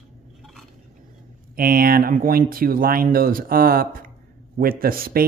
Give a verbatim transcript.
And I'm going to line those up with the space